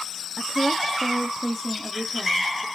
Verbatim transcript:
A correct forward placing of return